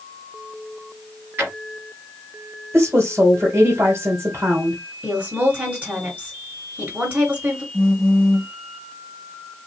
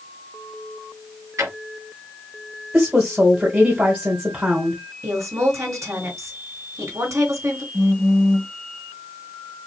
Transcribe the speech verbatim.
This was sold for eighty-five cents a pound. Peel small tender turnips. Heat one tablespoonful... Mm-hmm.